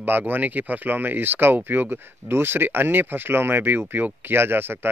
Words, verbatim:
बागवानी की फसलों में इसका उपयोग दूसरी अन्य फसलों में भी उपयोग किया जा सकता है।